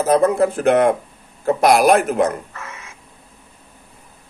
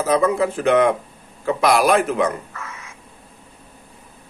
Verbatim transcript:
abang kan sudah kepala itu bang.